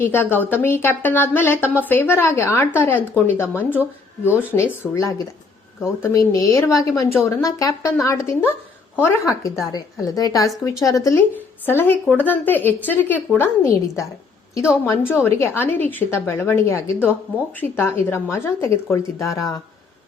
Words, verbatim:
ಈಗ ಗೌತಮಿ ಕ್ಯಾಪ್ಟನ್ ಆದ್ಮೇಲೆ ತಮ್ಮ ಫೇವರ್ ಆಗಿ ಆಡ್ತಾರೆ ಅಂದ್ಕೊಂಡಿದ್ದ ಮಂಜು ಯೋಚನೆ ಸುಳ್ಳಾಗಿದೆ. ಗೌತಮಿ ನೇರವಾಗಿ ಮಂಜು ಅವರನ್ನ ಕ್ಯಾಪ್ಟನ್ ಆಟದಿಂದ ಹೊರ ಹಾಕಿದ್ದಾರೆ. ಅಲ್ಲದೆ ಟಾಸ್ಕ್ ವಿಚಾರದಲ್ಲಿ ಸಲಹೆ ಕೊಡದಂತೆ ಎಚ್ಚರಿಕೆ ಕೂಡ ನೀಡಿದ್ದಾರೆ. ಇದು ಮಂಜು ಅವರಿಗೆ ಅನಿರೀಕ್ಷಿತ ಬೆಳವಣಿಗೆ ಆಗಿದ್ದು, ಮೋಕ್ಷಿತಾ ಇದರ ಮಜಾ ತೆಗೆದುಕೊಳ್ತಿದ್ದಾರಾ?